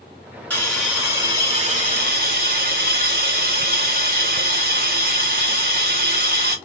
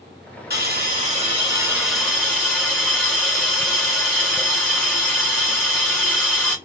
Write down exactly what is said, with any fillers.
(no speech)